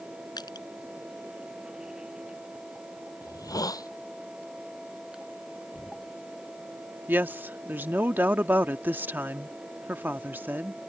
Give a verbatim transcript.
Yes, there's no doubt about it this time, her father said.